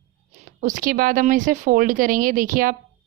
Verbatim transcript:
उसके बाद हम इसे फ़ोल्ड करेंगे। देखिए आप